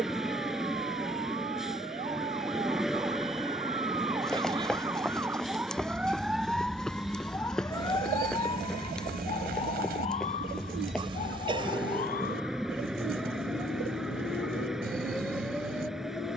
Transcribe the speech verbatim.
(no speech)